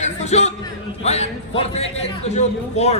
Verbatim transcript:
Shoot! Four seconds to shoot. Four.